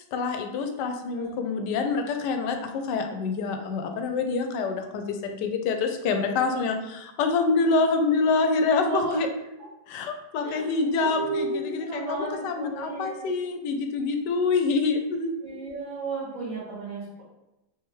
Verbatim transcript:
Setelah itu, setelah seminggu kemudian mereka kayak ngeliat aku kayak, "Oh iya, eee, apa namanya, dia kayak udah konsisten kayak gitu ya." Terus kayak mereka langsung yang, "Alhamdulillah alhamdulillah akhirnya aku pakai pakai hijab," kayak gitu-gitu, kayak, "Kamu kesambet apa sih?" Digitu-gituin. Iya, wah punya temen yang sepe